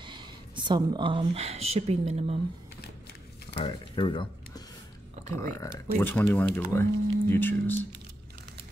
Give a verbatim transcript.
some um, shipping minimum. All right, here we go. Okay, wait, All right. wait. Which one do you want to give away? Um, you choose.